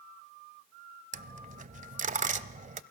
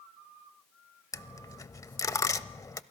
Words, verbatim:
(no speech)